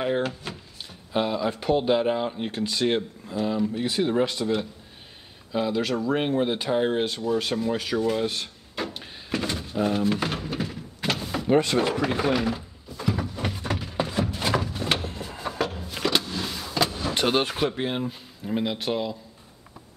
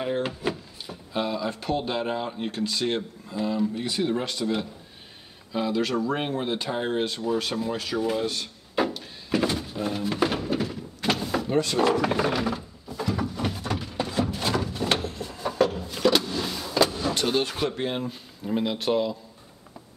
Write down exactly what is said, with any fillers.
tire. Uh, I've pulled that out, and you can see it. Um, you can see the rest of it. Uh, there's a ring where the tire is, where some moisture was. Um, the rest of it's pretty clean. So those clip in. I mean, that's all.